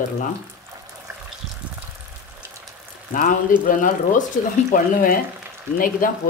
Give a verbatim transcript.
வரலாம். நான் வந்து இவ்வளோ நாள் ரோஸ்ட்டு தான் பண்ணுவேன், இன்றைக்கி தான்